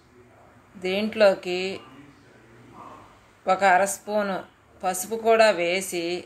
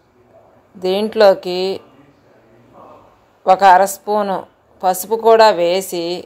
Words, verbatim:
దీంట్లోకి ఒక అర స్పూను పసుపు కూడా వేసి